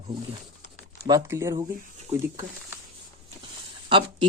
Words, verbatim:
हो गया, बात क्लियर हो गई, कोई दिक्कत? अब